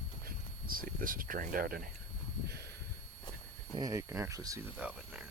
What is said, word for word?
Let's see if this is drained out any. Yeah, you can actually see the valve in there.